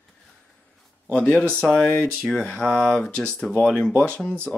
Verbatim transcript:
On the other side you have just the volume buttons